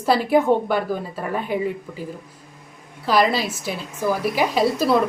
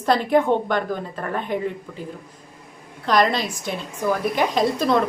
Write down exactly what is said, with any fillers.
ಸ್ಥಾನಕ್ಕೆ ಹೋಗಬಾರ್ದು ಅನ್ನೋ ಥರ ಎಲ್ಲ ಹೇಳಿಟ್ಬಿಟ್ಟಿದ್ರು. ಕಾರಣ ಇಷ್ಟೇ. ಸೊ ಅದಕ್ಕೆ ಹೆಲ್ತ್ ನೋಡ್ಕೊಂಡು